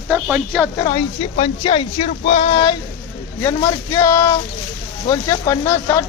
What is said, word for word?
तर पंच्याहत्तर ऐंशी पंच्याऐंशी रुपये एनमार्क दोनशे पन्नास साठ